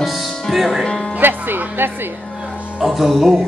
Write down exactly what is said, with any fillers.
Spirit. That's it. That's it. Of the Lord.